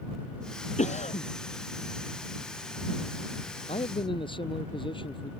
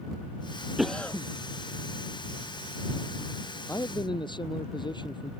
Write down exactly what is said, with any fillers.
I have been in a similar position for